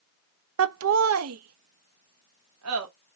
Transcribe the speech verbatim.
A boy! Oh.